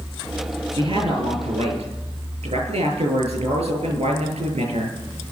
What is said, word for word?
She had not long to wait. Directly afterwards, the door was opened wide enough to admit her.